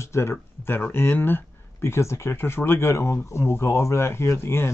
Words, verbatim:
that are that are in, because the character is really good, and we'll, we'll go over that here at the end.